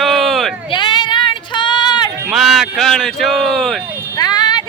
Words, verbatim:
ચોર, જય રણછોડ, માખણ ચોર, રાજ